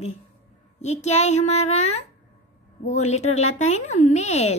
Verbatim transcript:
ये क्या है हमारा, वो लेटर लाता है ना मेल,